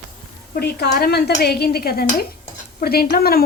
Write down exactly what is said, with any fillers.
ఇప్పుడు ఈ కారం అంతా వేగింది కదండి. ఇప్పుడు దీంట్లో మనం